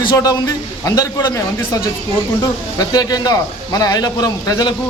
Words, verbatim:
చోట ఉంది. అందరికీ కూడా మేము అందిస్తామని చెప్పి కోరుకుంటూ ప్రత్యేకంగా మన ఐలాపురం ప్రజలకు